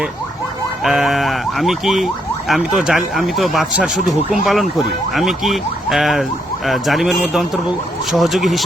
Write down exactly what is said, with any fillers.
আমি কি আমি তো আমি তো বাদশার শুধু হুকুম পালন করি, আমি কি জালিমের মধ্যে অন্তর্ভুক্ত সহযোগী হিসেবে